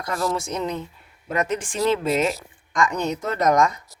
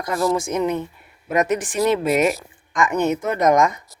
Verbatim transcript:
rumus ini. Berarti di sini B, A-nya itu adalah